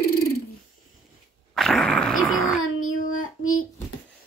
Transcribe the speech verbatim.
If you love me, let me